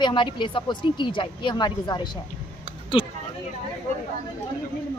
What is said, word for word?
पे हमारी place of posting की जाए, ये हमारी गुजारिश है। तो